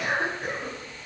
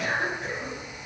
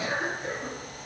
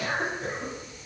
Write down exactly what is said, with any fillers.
(no speech)